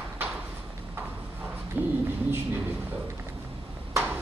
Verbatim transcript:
И единичный вектор.